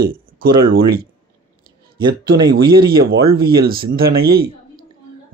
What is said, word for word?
குரல் ஒளி. எத்துணை உயரிய வாழ்வியல் சிந்தனையை